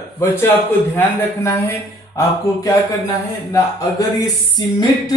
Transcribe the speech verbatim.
बच्चा आपको ध्यान रखना है, आपको क्या करना है ना, अगर ये सिमेट्री